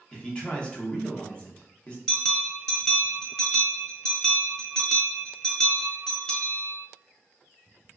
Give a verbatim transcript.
If he tries to realize it, his